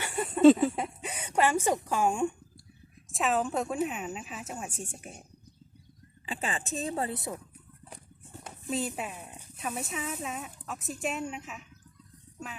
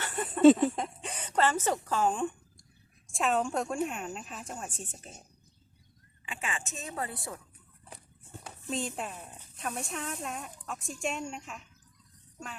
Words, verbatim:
ความสุขของชาวอำเภอคุนหารนะคะจังหวัดศรีสะเกษอากาศที่บริสุทธิ์มีแต่ธรรมชาติและออกซิเจนนะคะ